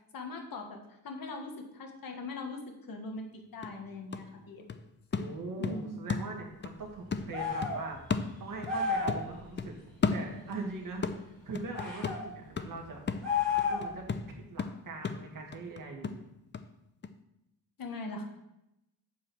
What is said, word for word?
สามารถตอบแบบทำให้เรารู้สึกทัชใจทำให้เรารู้สึกเขินโรแมนติกได้อะไรอย่างเงี้ยค่ะพี่โอ้แสดงว่าเนี่ยมันต้องถูกเทรนแบบว่าต้องให้เข้าใจอารมณ์และความรู้สึกแต่จริงๆนะคือเรื่องอารมณ์เนี่ยเราจะมันจะผิดหลักการในการใช้ เอ ไอ ยังไงล่ะ